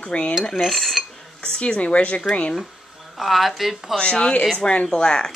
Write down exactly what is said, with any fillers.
Green, Miss, excuse me, where's your green? I've been putting She on is here. wearing black.